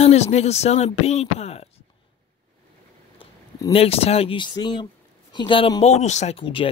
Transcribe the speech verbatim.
Now this nigga selling bean pies. Next time you see him, he got a motorcycle jacket.